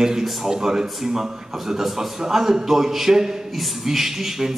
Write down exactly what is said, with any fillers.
saubere Zimmer, also das, was für alle Deutsche ist wichtig, wenn